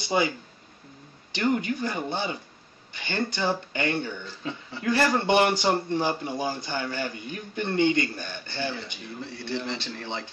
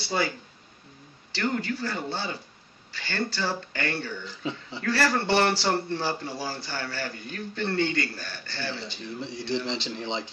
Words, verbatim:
like, dude, you've got a lot of pent-up anger. You haven't blown something up in a long time, have you? You've been needing that, haven't yeah, you? You did you know? mention he liked